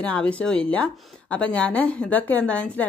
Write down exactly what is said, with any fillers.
ആവശ്യവും ഇല്ല. അപ്പം ഞാൻ ഇതൊക്കെ എന്താണെന്ന് വെച്ചാൽ